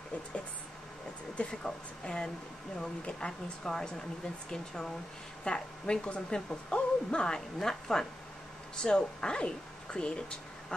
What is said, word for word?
it, it's it's difficult, and you know, you get acne scars and uneven skin tone, that wrinkles and pimples. Oh my, not fun. So I created